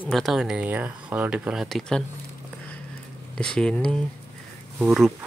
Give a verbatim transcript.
nggak tahu ini ya, kalau diperhatikan di sini huruf